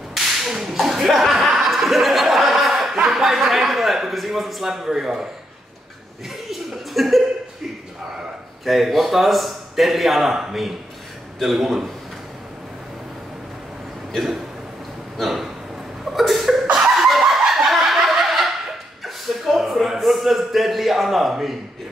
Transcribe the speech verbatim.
You can play Jane for that because he wasn't slapping very hard. Alright. Okay, what does Deadly Anna mean? Deadly woman. Is it? No. The confidence. What does Deadly Anna mean?